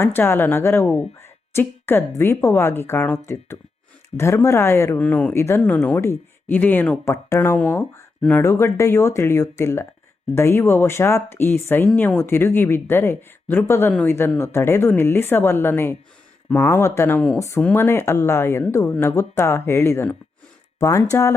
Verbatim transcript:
ಪಾಂಚಾಲ ನಗರವು ಚಿಕ್ಕ ದ್ವೀಪವಾಗಿ ಕಾಣುತ್ತಿತ್ತು. ಧರ್ಮರಾಯರನ್ನು ಇದನ್ನು ನೋಡಿ ಇದೇನು ಪಟ್ಟಣವೋ ನಡುಗಡ್ಡೆಯೋ ತಿಳಿಯುತ್ತಿಲ್ಲ. ದೈವವಶಾತ್ ಈ ಸೈನ್ಯವು ತಿರುಗಿ ಬಿದ್ದರೆ ದೃಪದನು ಇದನ್ನು ತಡೆದು ನಿಲ್ಲಿಸಬಲ್ಲನೆ. ಮಾವತನವು ಸುಮ್ಮನೆ ಅಲ್ಲ ಎಂದು ನಗುತ್ತಾ ಹೇಳಿದನು. ಪಾಂಚಾಲ